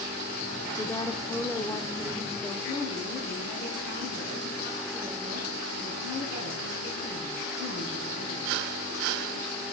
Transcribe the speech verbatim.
So that Apollo was named the Holy United States. So the Taipei is named the United States.